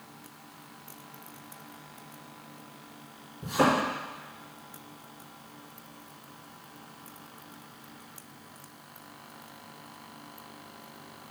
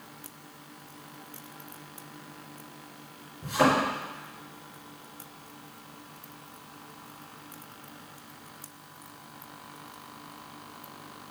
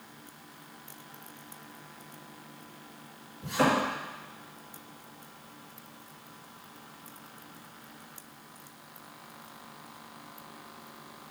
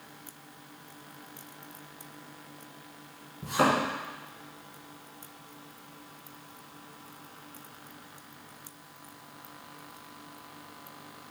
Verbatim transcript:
(no speech)